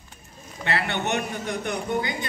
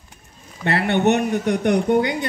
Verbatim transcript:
Bạn nào quên từ từ cố gắng